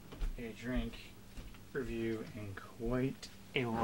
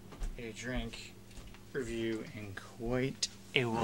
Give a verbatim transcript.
a drink review in quite a while.